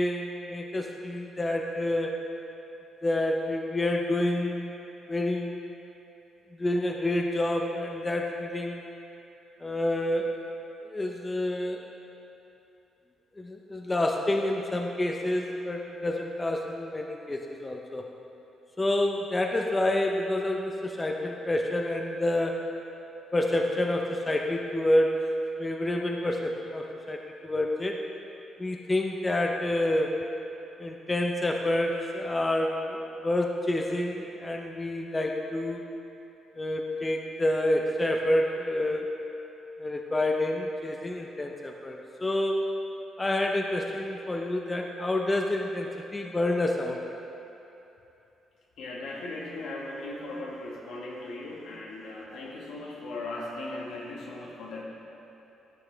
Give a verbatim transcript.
make us feel that uh, that we are doing very doing a great job, and that feeling uh, is, uh, is is lasting in some cases, but it doesn't last in many cases also. So that is why, because of the societal pressure and the perception of society towards favorable perception of society towards it, we think that uh, intense efforts are worth chasing, and we like to uh, take the extra effort uh, required in chasing intense effort. So I had a question for you: that how does intensity burn us out? Yeah, definitely. I'm looking forward to responding to you. And uh, thank you so much for asking, and thank you so much for that